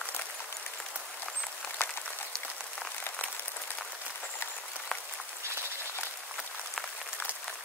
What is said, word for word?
(no speech)